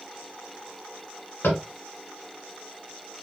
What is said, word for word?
(no speech)